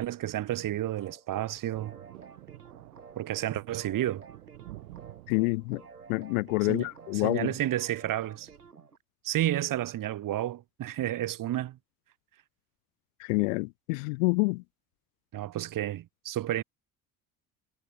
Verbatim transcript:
que se han recibido del espacio, porque se han recibido. Sí, me, me acordé. Señal, wow. Señales indescifrables. Sí, esa la señal wow, es una. Genial. No, pues que súper